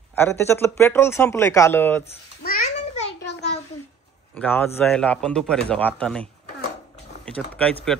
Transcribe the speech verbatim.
अरे त्याच्यातलं पेट्रोल संपलंय कालच. गावात जायला आपण दुपारी जाऊ, आता नाही. याच्यात काहीच पेट्रोल